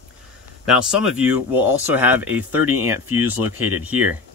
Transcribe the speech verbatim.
Now some of you will also have a thirty amp fuse located here.